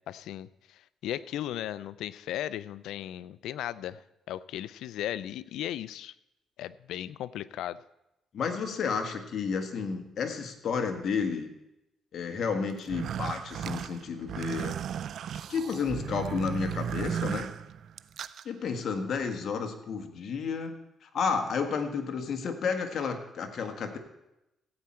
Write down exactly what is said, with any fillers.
Assim, e é aquilo, né? Não tem férias, não tem, não tem nada. É o que ele fizer ali e é isso. É bem complicado. Mas você acha que, assim, essa história dele é, realmente bate, assim, no sentido de... Fiquei fazendo uns cálculos na minha cabeça, né? Fiquei pensando, dez horas por dia... Ah, aí eu perguntei para ele assim, você pega aquela, aquela